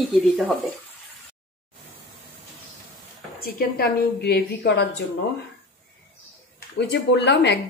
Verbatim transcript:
কি কি দিতে হবে। চিকেনটা আমি গ্রেভি করার জন্য ওই যে বললাম এক